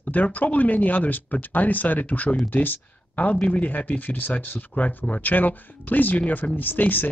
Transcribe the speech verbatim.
There are probably many others, but I decided to show you this. I'll be really happy if you decide to subscribe from our channel. Please, you and your family stay safe.